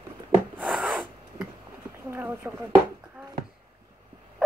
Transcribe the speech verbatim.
Tinggal cukup